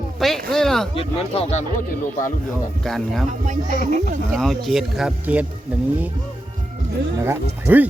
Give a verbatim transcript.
เป๊ะเลยเหรอเจ็ดเหมือนเท่ากันโอ้เจ็ดโลปลารุ่นเดียวกันครับเอาเจ็ดครับเจ็ดแบบนี้นะครับเฮ้ย